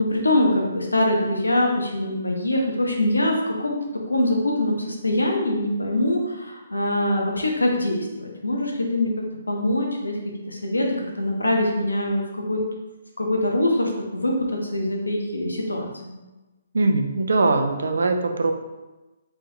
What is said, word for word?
Но при том, как бы старые друзья, почему не поехать? В общем, я в каком-то таком запутанном состоянии, не пойму, а, вообще, как действовать. Можешь ли ты мне как-то помочь, дать какие-то советы, как-то направить меня в какое-то в какое-то русло, чтобы выпутаться из этой ситуации? Мгм. Да, давай попро